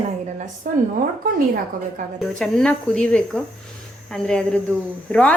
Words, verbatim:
ಚೆನ್ನಾಗಿರಲ್ಲ. ಸೊ ನೋಡ್ಕೊಂಡು ನೀರು ಹಾಕೋಬೇಕಾಗತ್ತೆ. ಚೆನ್ನಾಗಿ ಕುದಿಬೇಕು, ಅಂದರೆ ಅದರದ್ದು ರಾ